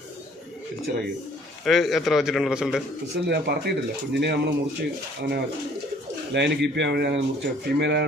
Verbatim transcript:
തിരിച്ചിറക്കി. എത്ര വെച്ചിട്ടുണ്ട് result? Result ഞാൻ പറഞ്ഞിട്ടില്ല. കുഞ്ഞിനെ നമ്മൾ മുറിച്ച് അങ്ങനെ ലൈന് കീപ്പ് ചെയ്യാൻ വേണ്ടി അങ്ങനെ മുറിച്ച ഫീമെയിൽ